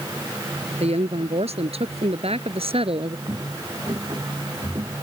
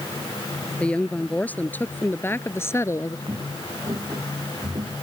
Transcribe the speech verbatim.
The young von Borselen took from the back of the settle